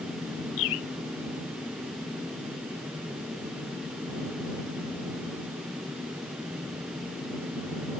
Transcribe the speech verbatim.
(no speech)